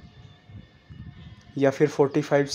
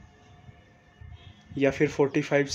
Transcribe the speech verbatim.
या फिर forty five